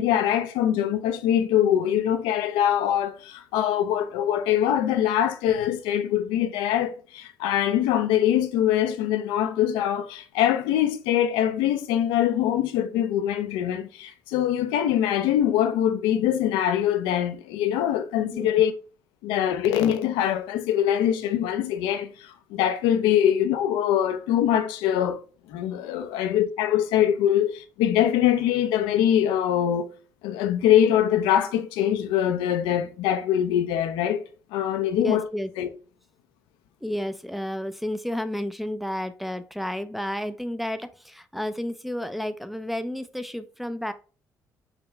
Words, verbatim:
Yeah, right from Jammu Kashmir to you know Kerala or uh, what whatever the last uh, state would be there, and from the east to west, from the north to south, every state, every single home should be women driven. So you can imagine what would be the scenario then. You know, considering the beginning the Harappan civilization once again, that will be you know uh, too much. Uh, I would I would say it will be definitely the very uh, a a great or the drastic change uh, the, the, that will be there, right? Uh, Nidhi, what Yes, do you yes. say? Yes, uh, since you have mentioned that uh, tribe, I think that uh, since you like, when is the shift from